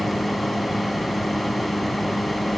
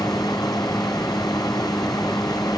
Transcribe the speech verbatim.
(no speech)